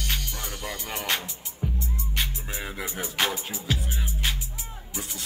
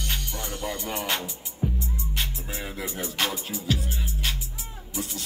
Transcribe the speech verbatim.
Right about now, the man that has brought you this, Mister